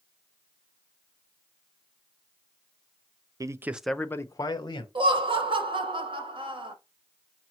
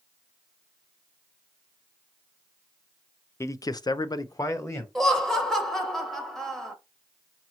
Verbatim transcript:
He kissed everybody quietly and